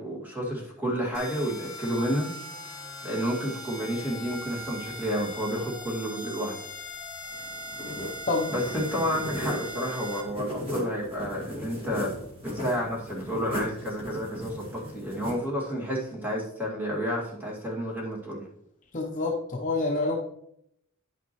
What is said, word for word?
وشاطر في كل حاجة ويتأكدوا منها، لأن ممكن في الكومبينيشن دي ممكن يحصل مشاكل ياما، فهو بياخد كل جزء لوحده. بس انت طبعا عندك حق بصراحة، هو هو الأفضل هيبقى إن أنت بتساعد نفسك، بتقول له أنا عايز كذا كذا كذا وظبط لي، يعني هو المفروض أصلا يحس أنت عايز تعمل إيه أو يعرف أنت عايز تعمل إيه من غير ما تقول له. بالظبط اه يعني انا